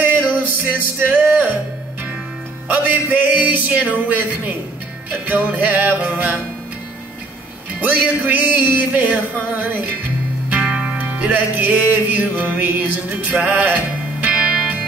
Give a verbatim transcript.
Little sister, oh, be patient with me, I don't have a lot. Will you grieve me, honey? Did I give you a reason to try?